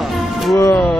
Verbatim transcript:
우와.